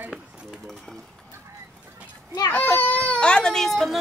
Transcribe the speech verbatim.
Now, all of these balloons.